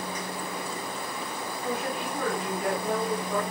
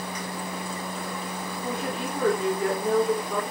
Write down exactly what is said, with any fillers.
Which if you review that, Neil,